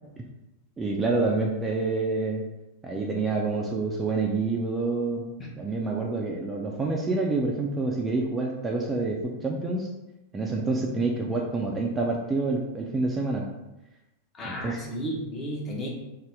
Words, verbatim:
Y claro, también eh, ahí tenía como su, su buen equipo. También me acuerdo que lo, lo fome sí era que, por ejemplo, si queréis jugar esta cosa de Foot Champions, en ese entonces teníais que jugar como treinta partidos el, el fin de semana. Ah, Entonces, sí, sí, tenéis.